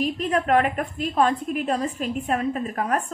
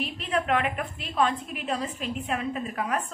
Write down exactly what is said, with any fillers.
B P the product of three consecutive terms is twenty-seven தந்திருக்காங்க.